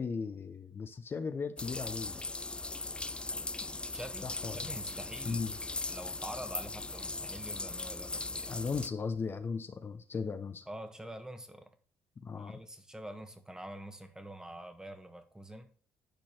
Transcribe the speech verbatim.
بس ثياب الريال كبيرة عليه. تشافي صح ولا؟ تشافي مستحيل، امم لو اتعرض عليه حتى مستحيل جدا ان هو يدرب ريال. الونسو قصدي، الونسو الونسو تشابي الونسو. اه تشابي الونسو. اه اه بس تشابي الونسو كان عامل موسم حلو مع باير ليفركوزن.